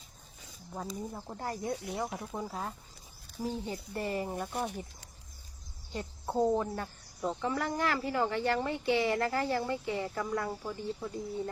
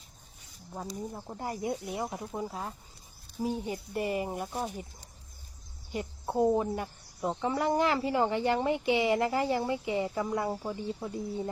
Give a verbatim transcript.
วันนี้เราก็ได้เยอะแล้วค่ะทุกคนคะมีเห็ดแดงแล้วก็เห็ดเห็ดโคนนะดอกกำลังงามพี่น้องก็ยังไม่แก่นะคะยังไม่แก่กำลังพอดีพอดีนะ